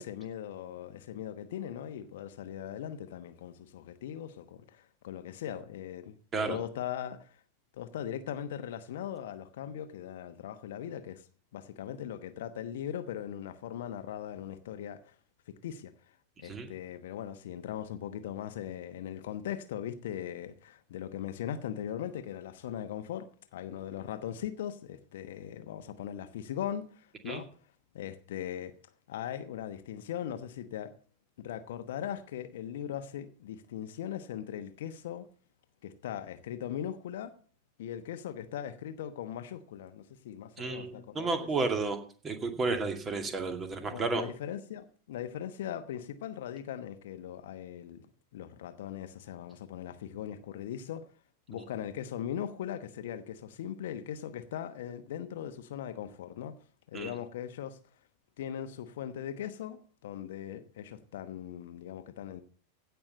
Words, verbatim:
ese miedo, ese miedo que tiene, ¿no? Y poder salir adelante también con sus objetivos o con, con lo que sea. Eh, todo Claro, está, todo está directamente relacionado a los cambios que da el trabajo y la vida, que es básicamente lo que trata el libro, pero en una forma narrada en una historia ficticia. ujú, Este, pero bueno, si entramos un poquito más eh, en el contexto, ¿viste? De lo que mencionaste anteriormente, que era la zona de confort, hay uno de los ratoncitos, este, vamos a poner la Fisgón, ujú, ¿no? Este, hay una distinción, no sé si te recordarás que el libro hace distinciones entre el queso que está escrito en minúscula y el queso que está escrito con mayúscula. No sé si más o menos te mm, no me acordás de eso. acuerdo. de cu- ¿Cuál es la diferencia? ¿Lo, lo tenés más Bueno, la claro? diferencia, la diferencia principal radica en que lo- a el- los ratones, o sea, vamos a poner la Fisgonia escurridizo, Ujú, buscan el queso minúscula, que sería el queso simple, el queso que está eh, dentro de su zona de confort, ¿no? Eh, mm, digamos que ellos tienen su fuente de queso, donde ellos están, digamos que están en